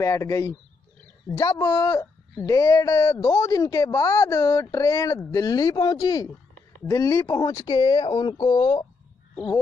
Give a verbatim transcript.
बैठ गई। जब डेढ़ दो दिन के बाद ट्रेन दिल्ली पहुंची, दिल्ली पहुंच के उनको वो